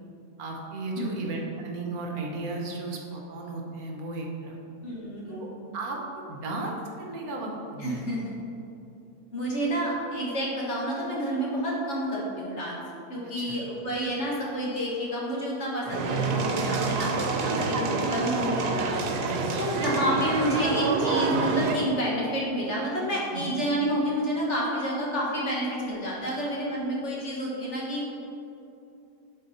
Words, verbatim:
आपके जो event planning और आइडियाज़ जो स्पॉट ऑन होते हैं वो एक तरफ। तो आपको डांस करने का वक़्त कब मिलता है? मुझे ना एग्ज़ैक्ट बताऊँ ना तो मैं घर में बहुत कम करती हूँ डांस, क्योंकि अच्छा, वही है ना, सब कोई देखेगा, मुझे उतना पसंद नहीं है कि सामने कोई बंद हो रही डांस। तो जहाँ भी मुझे एक चीज़ मतलब एक बेनिफिट मिला, मतलब मैं एक जगह नहीं कहूँगी, मुझे ना काफ़ी जगह काफ़ी बेनिफिट्स मिल जाते हैं। अगर मेरे मन में कोई चीज़ होती है ना कि